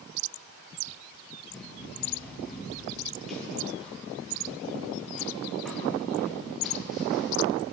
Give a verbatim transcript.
(no speech)